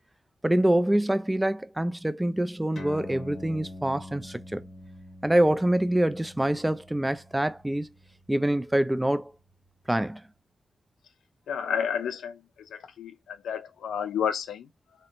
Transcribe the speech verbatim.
But in the office, I feel like I'm stepping into a zone where everything is fast and structured. And I automatically adjust myself to match that pace, even if I do not plan it. Yeah, I understand exactly uh, that uh, you are saying.